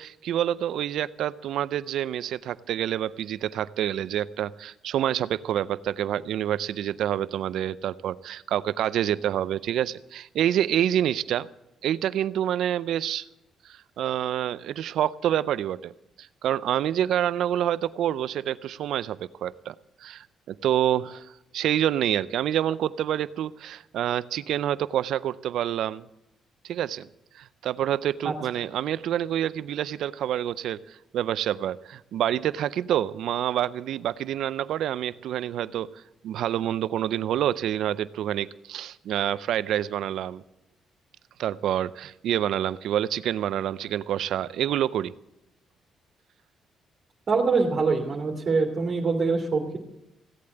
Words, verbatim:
কি বলতো, ওই যে একটা তোমাদের যে মেসে থাকতে গেলে বা পিজিতে থাকতে গেলে যে একটা সময় সাপেক্ষ ব্যাপার থাকে, ইউনিভার্সিটি যেতে হবে তোমাদের, তারপর কাউকে কাজে যেতে হবে, ঠিক আছে? এই যে এই জিনিসটা, এইটা কিন্তু মানে বেশ আহ একটু শক্ত ব্যাপারই বটে। কারণ আমি যে রান্নাগুলো হয়তো করব সেটা একটু সময় সাপেক্ষ একটা। তো সেই জন্যই আর কি, আমি যেমন করতে পারি একটু চিকেন হয়তো কষা করতে পারলাম, ঠিক আছে? তারপর হয়তো একটু আচ্ছা। মানে আমি একটুখানি ওই আর কি বিলাসিতার খাবার গোছের ব্যাপার স্যাপার। বাড়িতে থাকি তো, মা বাকি দি বাকি দিন রান্না করে, আমি একটুখানি হয়তো ভালো মন্দ কোনো দিন হলো সেদিন হয়তো একটুখানি ফ্রাইড রাইস বানালাম, তারপর ইয়ে বানালাম, কি বলে, চিকেন বানালাম, চিকেন কষা, এগুলো করি। তাহলে তো বেশ ভালোই, মানে হচ্ছে তুমি বলতে গেলে শৌখিন।